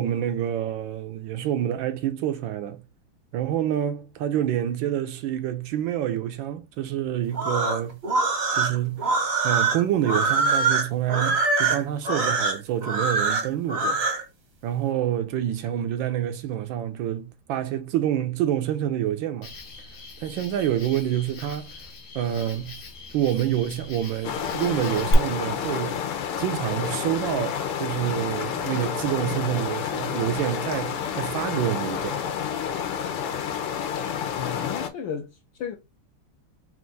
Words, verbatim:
我们那个也是我们的 I T 做出来的。然后呢，它就连接的是一个 Gmail 邮箱，这是一个就是呃公共的邮箱，但是从来就当它设置好了之后就没有人登录过。然后就以前我们就在那个系统上就是发一些自动自动生成的邮件嘛。但现在有一个问题就是它，呃，就我们邮箱我们用的邮箱里面会经常收到就是那个自动生成的邮件再再发给我们一个。这个这个